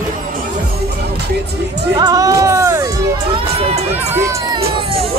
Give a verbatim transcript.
Ahoy!